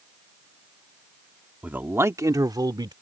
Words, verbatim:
with a like interval between